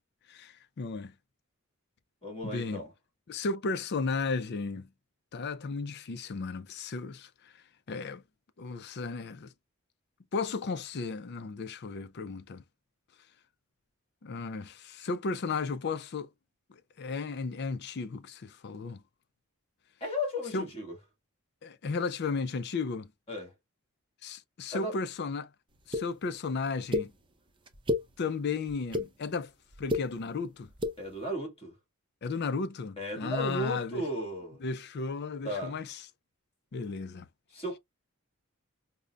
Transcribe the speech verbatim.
Não é? Vamos lá Bem, então. o seu personagem tá, tá muito difícil, mano. Seus, é, os, é, posso considerar. Não, deixa eu ver a pergunta. Ah, seu personagem, eu posso. É, é antigo que você falou? É relativamente Seu, antigo. é relativamente antigo? É. S- É Seu, da... persona, seu personagem também é da franquia do Naruto? é do Naruto. É do Naruto? É do Ah, de- Naruto! deixou, deixou Tá. mais. Beleza. Seu